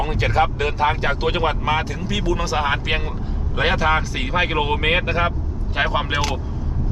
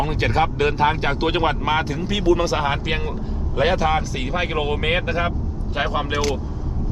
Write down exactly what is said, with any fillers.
สองหนึ่งเจ็ดครับเดินทางจากตัวจังหวัดมาถึงพิบูลมังสาหารเพียงระยะทางสี่สิบห้ากิโลเมตรนะครับใช้ความเร็ว